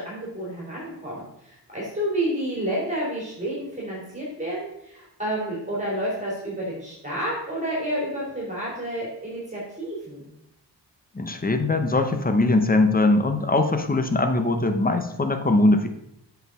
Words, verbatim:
Angewohnt herankommen. Weißt du, wie die Länder wie Schweden finanziert werden? Ähm, oder läuft das über den Staat oder eher über private Initiativen? In Schweden werden solche Familienzentren und außerschulischen Angebote meist von der Kommune